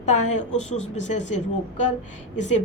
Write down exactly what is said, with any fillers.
है उस उस विषय से रोककर इसे